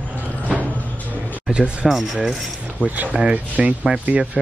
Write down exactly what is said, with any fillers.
I just found this, which I think might be a